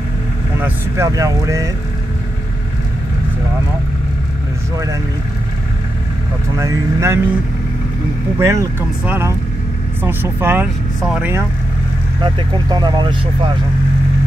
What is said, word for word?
On a super bien roulé. C'est vraiment le jour et la nuit. Quand on a eu une amie, une poubelle comme ça là, sans chauffage, sans rien, là t'es content d'avoir le chauffage. Hein.